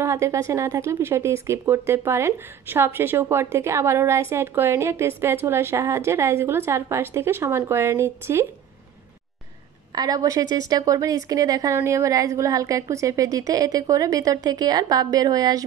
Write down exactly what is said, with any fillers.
হাতের কাছে না থাকলে বিষয়টি স্কিপ করতে পারেন। সব শেষে উপর থেকে আবারও রাইস অ্যাড করে নিয়ে একটা স্প্যাচুলার সাহায্যে রাইসগুলো চারপাশ থেকে সমান করে নিচ্ছি। আর অবশ্যই চেষ্টা করবেন স্কিনে দেখানো নিয়মে রাইসগুলো হালকা একটু চেপে দিতে, এতে করে ভেতর থেকে আর ভাপ বের হয়ে আসবে।